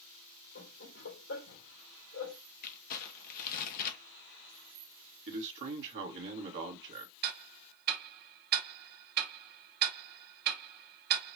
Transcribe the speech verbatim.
It is strange how inanimate objects